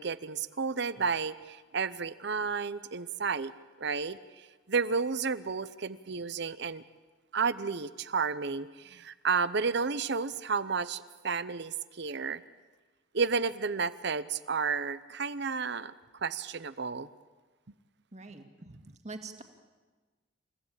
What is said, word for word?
getting scolded by every aunt in sight, right? The roles are both confusing and oddly charming, uh, but it only shows how much families care, even if the methods are kind of questionable. Right. Let's